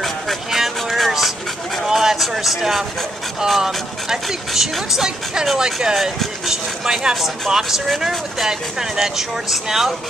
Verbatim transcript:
her handlers and all that sort of stuff. Um, I think she looks like kind of like a, she might have some boxer in her with that kind of that short snout.